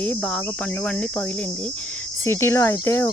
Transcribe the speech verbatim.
బాగా పండు వండి పగిలింది. సిటీలో అయితే